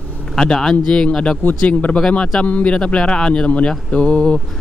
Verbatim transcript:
Ada anjing, ada kucing, berbagai macam binatang peliharaan ya teman ya. Tuh